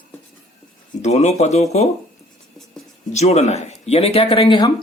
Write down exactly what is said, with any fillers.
दोनों पदों को जोड़ना है, यानी क्या करेंगे हम,